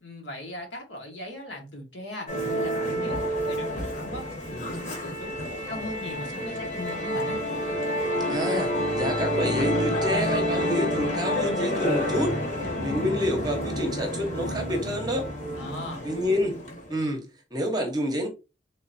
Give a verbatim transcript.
Ừm, vậy, à, các loại giấy á làm từ tre hay là vải nhựa về đồng sản phẩm á, thường sẽ có tốc độ cao hơn nhiều so với rác nhựa các bạn á. À, giá các loại giấy từ tre hay làm nhựa thường cao hơn giấy thường một chút, vì nguyên liệu và quy trình sản xuất nó khác biệt hơn đó. Ờ, Tuy nhiên, ừm, nếu bạn dùng giấy